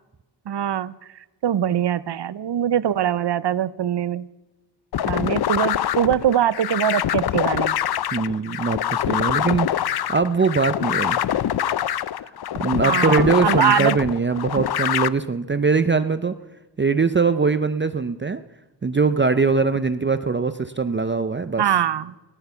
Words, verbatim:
हाँ, तो बढ़िया था यार, मुझे तो बड़ा मजा आता था सुनने में। गाने सुबह सुबह सुबह आते थे, बहुत अच्छे अच्छे गाने। हम्म, बात तो सही है, लेकिन अब वो बात नहीं है। अब तो हाँ, रेडियो को अब सुनता भी आदत। नहीं है, बहुत कम लोग ही सुनते हैं मेरे ख्याल में तो। रेडियो सब अब वही बंदे सुनते हैं जो गाड़ी वगैरह में, जिनके पास थोड़ा बहुत सिस्टम लगा हुआ है बस। हाँ,